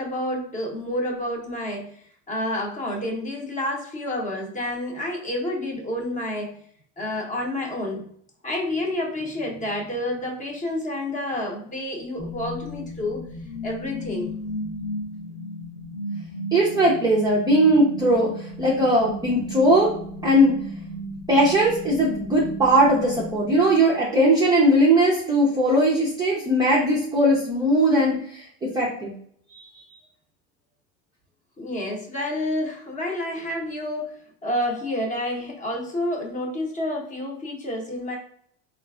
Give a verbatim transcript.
about uh, more about my uh, account in these last few hours than I ever did on my uh, on my own. I really appreciate that uh, the patience and the way you walked me through everything. It's my pleasure being through like uh, being through and patience is a good part of the support. You know, your attention and willingness to follow each steps made this call smooth and effective. Yes, well, while I have you uh, here, I also noticed a few features in my